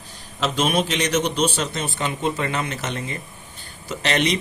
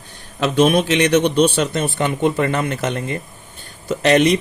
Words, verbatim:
अब दोनों के लिए देखो दो शर्तें, उसका अनुकूल परिणाम निकालेंगे। तो एल ई